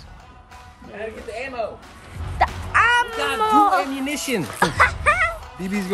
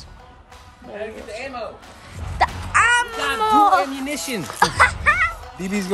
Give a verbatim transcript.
Gotta get the ammo. The ammo. We got dual ammunition. B B's